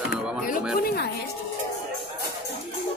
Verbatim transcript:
Vamos a comer.